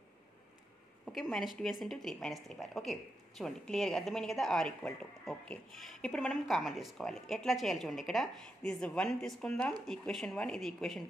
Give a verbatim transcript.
Okay, minus two yes into three minus three bar. Okay చూడండి క్లియర్గా అర్థమైంది కదా, ఆర్ ఈక్వల్ టు. ఓకే ఇప్పుడు మనం కామన్ తీసుకోవాలి. ఎట్లా చేయాలి చూడండి, ఇక్కడ దిస్ వన్ తీసుకుందాం, ఈక్వేషన్ వన్, ఇది ఈక్వేషన్